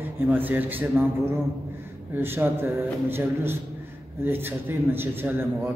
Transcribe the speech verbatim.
Հիմա երկսերն ամբուրում շատ միջև լուս լիցրտին նչեցյալ եմ